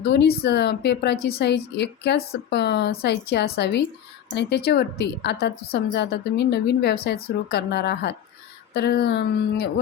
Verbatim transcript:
दोन्ही स पेपराची साईज एकाच प साईजची असावी आणि त्याच्यावरती आता समजा आता तुम्ही नवीन व्यवसाय सुरू करणार आहात तर